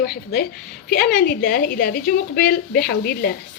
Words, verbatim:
وحفظه في امان الله. الى فيديو مقبل بحول الله.